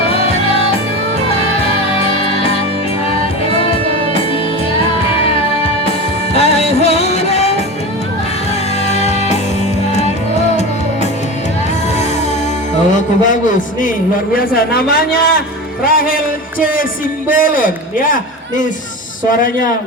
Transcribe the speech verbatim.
Oh, bagus nih, luar biasa. Namanya Rahel C. Simbolon ya. Nih suaranya